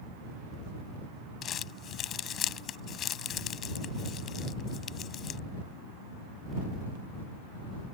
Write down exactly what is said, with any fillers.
(no speech)